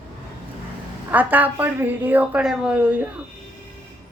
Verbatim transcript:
आता आपण व्हिडिओकडे वळूया.